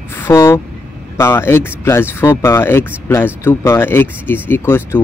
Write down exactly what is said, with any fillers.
four power x plus four power x plus two power x is equals to